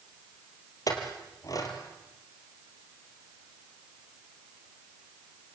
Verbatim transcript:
(no speech)